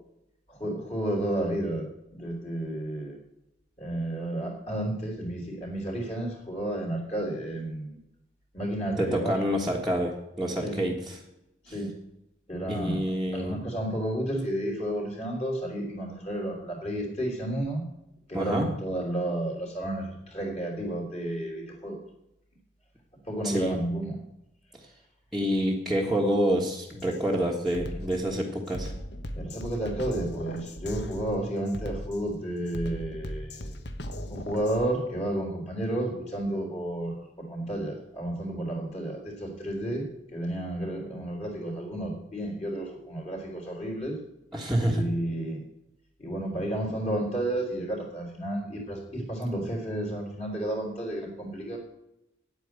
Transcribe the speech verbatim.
Ju- Juego de toda la vida. Desde eh, a- antes, en mis, en mis orígenes, jugaba en arcade, en máquinas de Te tocaron videomarca. los arcades, los Sí, arcades. sí. Eran algunas Y... cosas un poco cutres y de ahí fue evolucionando. Salí, y cuando salió la, la PlayStation uno, quebraron Ajá. todos los, los salones recreativos de videojuegos. Tampoco no quedaba Sí. ninguno. ¿Y qué juegos recuerdas de, de esas épocas? En esa época de arcade, pues yo jugaba básicamente a juegos de un jugador que va con compañeros luchando por, por pantalla, avanzando por la pantalla. De estos tres D que tenían gra- unos gráficos, algunos bien y otros unos gráficos horribles. Y, y bueno, para ir avanzando pantallas y llegar hasta el final, ir, pas- ir pasando jefes al final de cada pantalla que eran complicados.